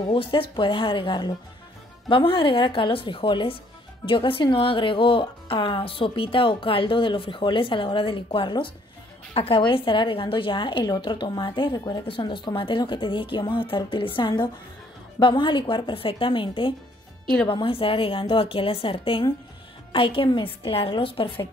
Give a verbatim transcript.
gustes puedes agregarlo. Vamos a agregar acá los frijoles. Yo casi no agrego a sopita o caldo de los frijoles a la hora de licuarlos. Acá voy a estar agregando ya el otro tomate. Recuerda que son dos tomates los que te dije que íbamos a estar utilizando. Vamos a licuar perfectamente y lo vamos a estar agregando aquí a la sartén. Hay que mezclarlos perfectamente.